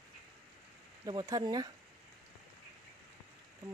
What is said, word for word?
Được một thân nhá.